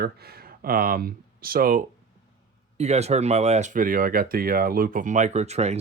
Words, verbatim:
Um, so you guys heard in my last video, I got the uh, loop of micro trains.